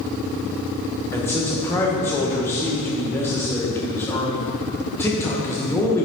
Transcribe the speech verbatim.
And since a private soldier seems to be necessary to his army, TikTok is the only